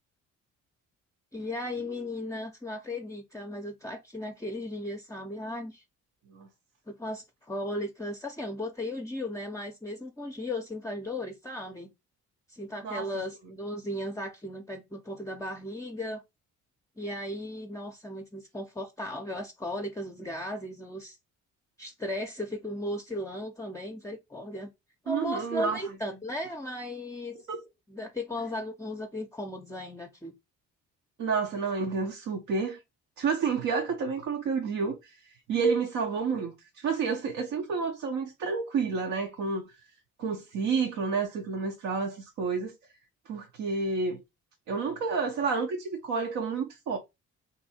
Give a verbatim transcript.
E aí, menina, tu não acredita, mas eu tô aqui naqueles dias, sabe? Ai, tô com as cólicas. Assim, eu botei o D I U, né? Mas mesmo com o D I U, eu sinto as dores, sabe? Sinto Nossa, aquelas sim. dorzinhas aqui no, pé- no ponto da barriga. E aí, nossa, é muito desconfortável. As cólicas, os gases, os estresse, eu fico mocilão também, misericórdia. O Uhum, mocilão nem nossa, tanto, sim. né? Mas fica uns, agu- uns incômodos ainda aqui. Nossa, não, eu entendo super. Tipo assim, pior que eu também coloquei o Dio e ele me salvou muito. Tipo assim, eu, se- eu sempre fui uma pessoa muito tranquila, né? Com, com ciclo, né? Ciclo menstrual, essas coisas. Porque eu nunca, sei lá, nunca tive cólica muito forte.